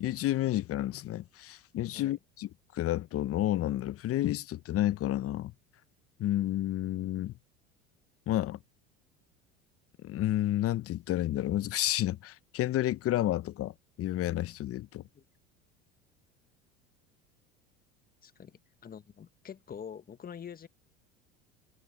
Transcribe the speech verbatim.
YouTube ミュージックなんですね。YouTube ミュージックだとどうなんだろう。プレイリストってないからな。うーん。まあ、うーん、なんて言ったらいいんだろう。難しいな。ケンドリック・ラマーとか、有名な人で言うと。確かに。あの、結構僕の友人